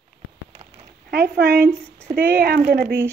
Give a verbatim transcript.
Hi friends, today I'm going to be